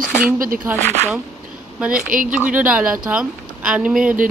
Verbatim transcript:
screen पे दिखा सकता हूँ, मैंने एक जो वीडियो डाला था एनिमे